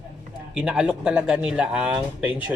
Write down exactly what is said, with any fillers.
inaalok talaga nila ang pension